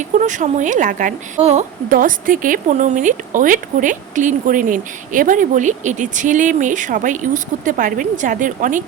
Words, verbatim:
যে কোনো সময়ে লাগান ও দশ থেকে পনেরো মিনিট ওয়েট করে ক্লিন করে নিন। এবারে বলি, এটি ছেলে মেয়ে সবাই ইউজ করতে পারবেন। যাদের অনেক